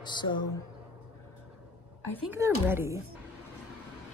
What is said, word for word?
So I think they're ready.